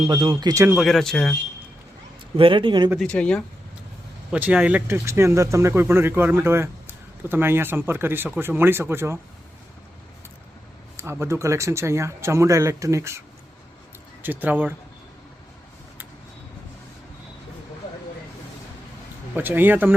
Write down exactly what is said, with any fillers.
બધું કિચન વગેરે છે, વેરાયટી ઘણી બધી છે અહીંયા. પછી આ ઇલેક્ટ્રિક્સની અંદર તમને કોઈ પણ રિક્વાયરમેન્ટ હોય તો તમે અહીંયા સંપર્ક કરી શકો છો, મળી શકો છો. આ બધું કલેક્શન છે અહીંયા ચામુંડા ઇલેક્ટ્રોનિક્સ ચિત્રાવડ. પછી અહીંયા તમને